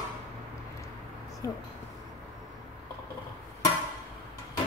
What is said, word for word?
So